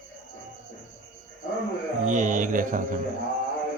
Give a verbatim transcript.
ये एक रेखाखंड